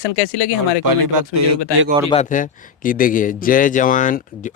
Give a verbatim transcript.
कैसी लगी हमारे कमेंट बॉक्स में जरूर बताएं। एक और बात है कि देखिए जय जवान